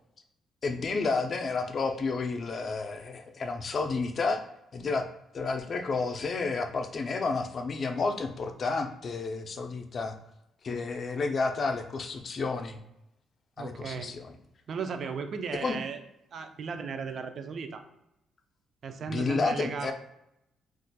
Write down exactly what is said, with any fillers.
E Bin Laden era proprio il, eh, era un saudita ed era, tra altre cose, apparteneva a una famiglia molto importante saudita che è legata alle costruzioni, alle Ok, costruzioni. non lo sapevo, quindi E poi è... ah, Bin Laden era dell'Arabia Saudita, essendo Bin sempre Laden è, legato.